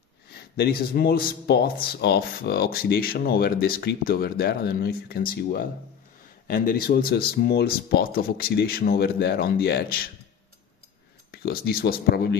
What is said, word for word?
There is a small spots of uh, oxidation over the script over there. I don't know if you can see well. And there is also a small spot of oxidation over there on the edge, because this was probably